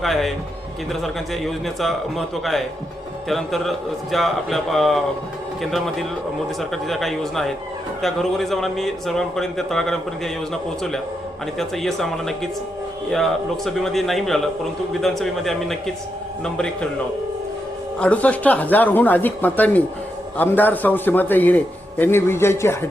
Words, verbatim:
काय आहे, केंद्र सरकारच्या योजनेचं महत्त्व काय आहे, त्यानंतर ज्या आपल्या केंद्रामधील मोदी सरकारच्या ज्या काही योजना आहेत त्या घरोघरी जाऊन आम्ही सर्वांपर्यंत तळागाळापर्यंत या योजना पोहोचवल्या आणि त्याचं यश आम्हाला नक्कीच या लोकसभेमध्ये नाही मिळालं, परंतु विधानसभेमध्ये आम्ही नक्कीच नंबर एक ठरलो आहोत. अडुसष्ट हजारहून अधिक मतांनी आमदार सौ सीमाताई हिरे यांनी विजयाची